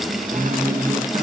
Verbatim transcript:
(no speech)